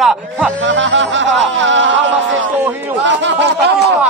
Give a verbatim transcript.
Calma, você sorriu. Puta que pariu.